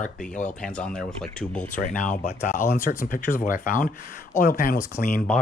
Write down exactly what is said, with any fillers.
The oil pan's on there with like two bolts right now, but uh, I'll insert some pictures of what I found. Oil pan was clean, bottom